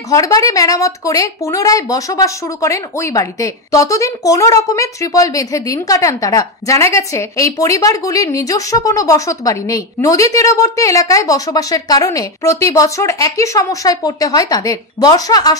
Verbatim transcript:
ঘরবাড়ি মেরামত করে পুনরায় বসবাস শুরু করেন ওই বাড়িতে। ততদিন কোনো রকমে ত্রিপল বেঁধে দিন কাটান তারা। জানা গেছে এই পরিবারগুলির নিজস্ব কোনো বসত বাড়ি নেই। নদী তীরবর্তী এলাকায় বসবাসের কারণে প্রতি বছর একই সমস্যায় পড়তে হয় তাদের। বর্ষা